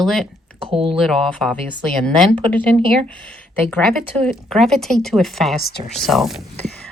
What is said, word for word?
it, cool it off, obviously, and then put it in here, they gravitate, gravitate to it faster. So